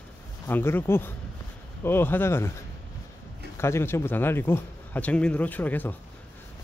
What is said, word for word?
안 그러고 어 하다가는 가정은 전부 다 날리고 하청민으로 추락해서